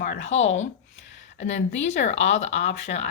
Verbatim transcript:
smart home. And then these are all the options